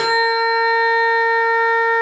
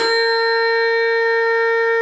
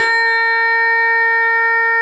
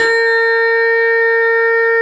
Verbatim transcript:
(no speech)